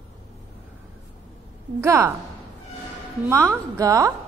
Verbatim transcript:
Ga. Ma, ga,